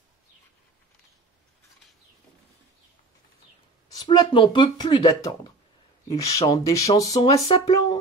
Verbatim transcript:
Splat n'en peut plus d'attendre. Il chante des chansons à sa plante.